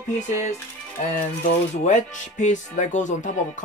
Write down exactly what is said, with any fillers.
pieces and those wedge piece that goes on top of a